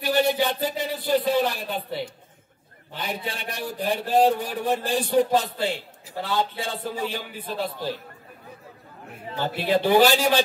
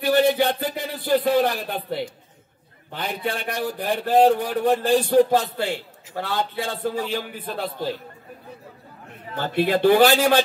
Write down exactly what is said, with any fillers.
म्हणजे ज्याचं त्यानं सोसावं लागत असतंय. बाहेरच्याला काय धर धर वड वड लई सोपं असतंय, पण आपल्याला समोर यम दिसत असतोय. माती घ्या दोघांनी